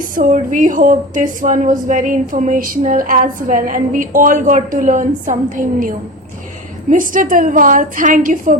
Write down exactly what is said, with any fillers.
episode. We hope this one was very informational as well and we all got to learn something new. Mister Talwar, thank you for